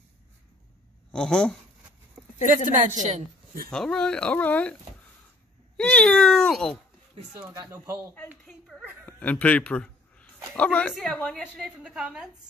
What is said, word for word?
Uh-huh. Fifth, Fifth dimension. dimension. All right, all right. Oh. We still got no pole. And paper. And paper. All Did right. Did you see I won yesterday from the comments?